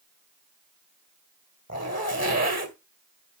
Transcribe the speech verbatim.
(no speech)